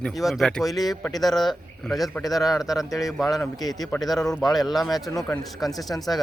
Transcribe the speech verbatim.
ಇವತ್ತು ಕೊಹ್ಲಿ ಪಟಿದಾರ ರಜತ್ ಪಟಿದಾರ ಆಡ್ತಾರ ಅಂತೇಳಿ ಭಾಳ ನಂಬಿಕೆ ಐತಿ. ಪಟಿದಾರ್ ಅವರು ಭಾಳ ಎಲ್ಲ ಮ್ಯಾಚನ್ನು ಕನ್ಸ್ ಕನ್ಸಿಸ್ಟೆನ್ಸ್ ಆಗಿ